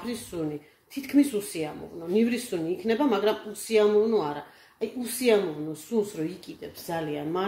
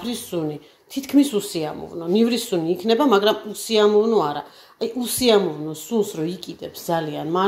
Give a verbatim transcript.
ბრისუნი თითქმის უსიამოვნო. ნივრისუნი იქნება, მაგრამ უსიამოვნო არა. აი უსიამოვნო სუნს რო იკიდებს ძალიან